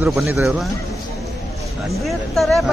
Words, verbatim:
ಬಂದಿದ್ರೆ ಇವರು ಬಂದಿರ್ತಾರೆ.